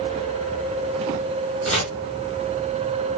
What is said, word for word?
(no speech)